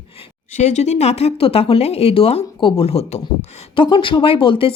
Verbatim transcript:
সে যদি না থাকতো তাহলে এই দোয়া কবুল হতো। তখন সবাই বলতে